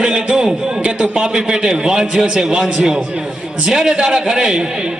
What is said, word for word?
લીધું કે તું પાપી પેટે વાંઝ્યો છે વાંઝ્યો. જ્યારે તારા ઘરે